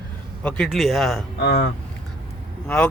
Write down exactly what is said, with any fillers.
ఒక ఇడ్లీయా?